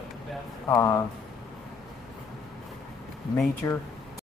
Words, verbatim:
uh, major